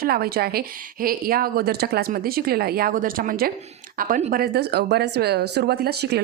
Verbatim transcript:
लावायचे आहे हे या अगोदरच्या क्लासमध्ये शिकलेलं आहे। या अगोदरच्या म्हणजे आपण बरेचदा बऱ्याच सुरुवातीला शिकलेलो